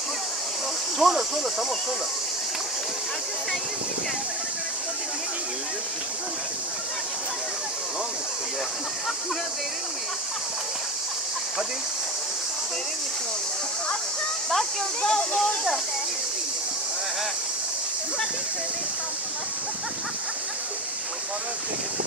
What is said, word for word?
Sonra sonra tamam sonra. Artık sen yüzeceksin. Ne olmuş ya? Buna derin mi? Hadi. Derin misin onlara? Bak Gözde abla orada. He he. Hadi şöyle İstanbul'a. Onlara